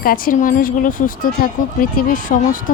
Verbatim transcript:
কাছের মানুষগুলো সুস্থ থাকুক, পৃথিবীর সমস্ত